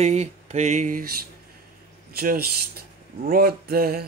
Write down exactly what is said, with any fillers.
Peace, just right there.